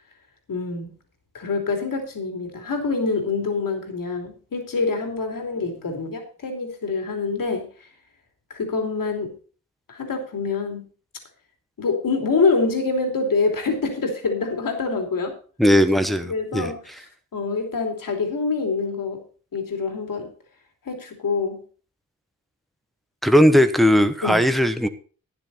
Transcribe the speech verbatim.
음. 그럴까 생각 중입니다. 하고 있는 운동만 그냥 일 주일에 한 번 하는 게 있거든요. 테니스를 하는데 그것만 하다 보면 뭐 음 몸을 움직이면 또 뇌 발달도 된다고 하더라고요. 네 맞아요. 예. 그래서 어 일단 자기 흥미 있는 거 위주로 한번 해 주고 그런데 그 네. 아이를 음